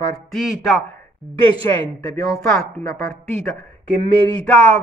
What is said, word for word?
partita decente, abbiamo fatto una partita che meritava